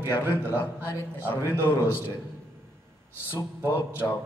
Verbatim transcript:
ಅರವಿಂದ್ ಅಲ್ಲ, ಅರವಿಂದ್ ಅವರು ಅಷ್ಟೇ, ಸೂಪರ್ ಜಾಬ್.